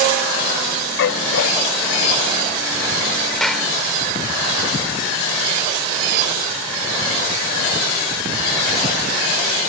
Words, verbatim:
(no speech)